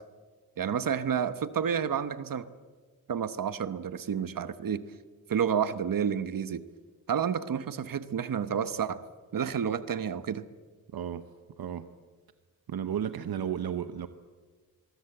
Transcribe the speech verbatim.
يعني مثلا احنا في الطبيعي هيبقى عندك مثلا خمس عشر مدرسين مش عارف ايه في لغة واحدة اللي هي الانجليزي. هل عندك طموح مثلا في حتة ان احنا نتوسع ندخل لغات تانية او كده؟ اه اه، ما انا بقول لك احنا لو لو لو